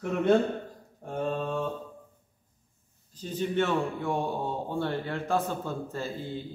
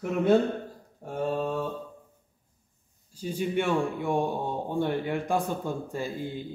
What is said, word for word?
그러면 어, 신신명 요 어, 오늘 열다섯 번째 이